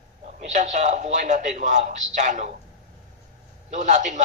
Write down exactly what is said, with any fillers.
Minsan sa buhay natin mga Kristiyano, doon natin